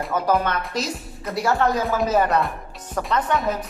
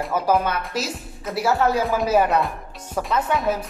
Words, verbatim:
Otomatis ketika kalian memelihara sepasang hamster